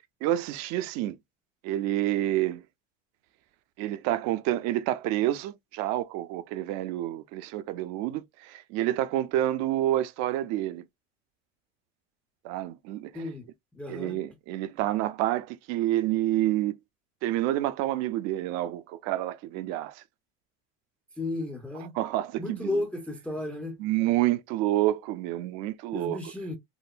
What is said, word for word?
Eu assisti assim, ele ele tá contando, ele tá preso já, o, o, aquele velho, aquele senhor cabeludo, e ele tá contando a história dele. Tá? Sim. Uhum. Ele, ele tá na parte que ele terminou de matar um amigo dele lá, o, o cara lá que vende ácido. Sim, uhum. Nossa, muito que louco essa história, né? Muito louco, meu, muito louco.